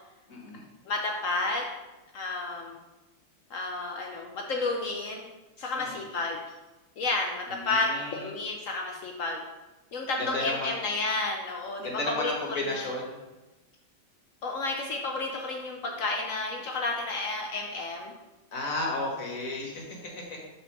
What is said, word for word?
Matapat, um, ah, ano, matulungin, saka Mm. masipag. 'Yan, matapat, Hmm. matulungin, saka masipag. Yung tatlong Ganda naman. M-M na 'yan, oo, 'di ba Ganda naman ng paborito ko rin 'yan. kombinasyon. Oo nga, eh, kasi paborito ko rin yung pagkain na yung tsokolate na, eh, M-M. Ah, okey.